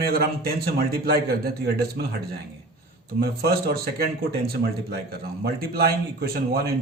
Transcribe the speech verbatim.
अगर हम टेन से मल्टीप्लाई कर दें तो ये डेसिमल हट जाएंगे। तो मैं फर्स्ट और सेकंड को टेन से मल्टीप्लाई कर रहा हूँ। Multiplying equation one and